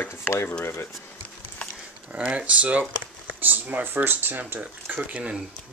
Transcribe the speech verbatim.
like the flavor of it. Alright, so this is my first attempt at cooking and